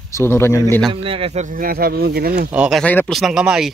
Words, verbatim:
Sunuran yung linang. Kaya sir, sinasabi mo ginano. O, kaya sa'yo na plus ng kamay.